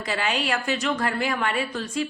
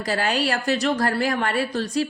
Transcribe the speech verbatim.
कराएं या फिर जो घर में हमारे तुलसी